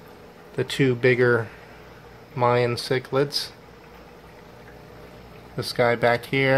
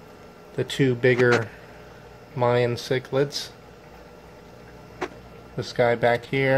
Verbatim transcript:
the two bigger Mayan cichlids. This guy back here